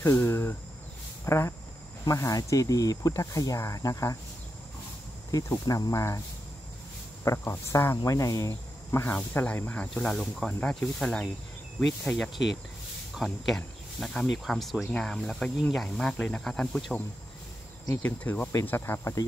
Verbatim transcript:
คือพระมหาเจดีย์พุทธคยานะคะที่ถูกนำมาประกอบสร้างไว้ในมหาวิทยาลัยมหาจุฬาลงกรณราชวิทยาลัยวิทยาเขตขอนแก่นนะคะมีความสวยงามแล้วก็ยิ่งใหญ่มากเลยนะคะท่านผู้ชมนี่จึงถือว่าเป็นสถาปัตย